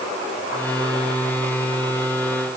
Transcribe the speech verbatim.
(no speech)